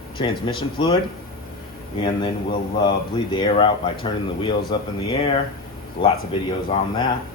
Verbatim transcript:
transmission fluid, and then we'll uh, bleed the air out by turning the wheels up in the air. Lots of videos on that.